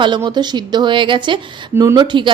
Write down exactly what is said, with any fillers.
ভালো মতো সিদ্ধ হয়ে গেছে, নুনও ঠিক আছে।